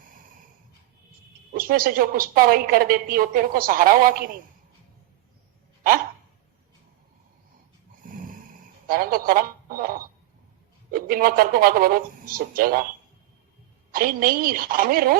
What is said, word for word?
उसमें से जो पुष्पा वही कर देती है, वो तेरे को सहारा हुआ कि नहीं? हाँ, करन तो करन, एक दिन मैं कर दूंगा तो बरोबर सोचेगा। अरे नहीं, हमें रोज